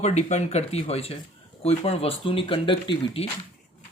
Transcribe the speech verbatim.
પર ડિપેન્ડ કરતી હોય છે કોઈ પણ વસ્તુની કંડક્ટિવિટી